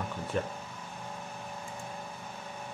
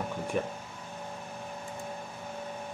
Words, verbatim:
可见。